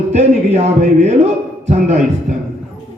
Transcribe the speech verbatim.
నీకు యాభై వేలు చందా ఇస్తాను.